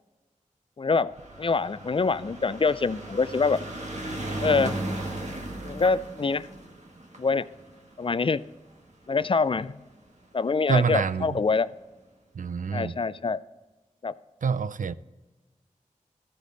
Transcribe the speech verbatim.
มันก็แบบไม่หวานนะมันไม่หวานแต่มันเปรี้ยวเค็มผมก็คิดว่าแบบเออมันก็ดีนะบ๊วยเนี่ยประมาณนี้แล้วก็ชอบมาแบบไม่มีอะไรที่แบบเข้ากับบ๊วยแล้วใช่ใช่ใช่แบบก็โอเค